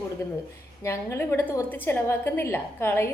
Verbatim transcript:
കൊടുക്കുന്നത്. ഞങ്ങളിവിടെ തോർത്തി ചിലവാക്കുന്നില്ല, കളയും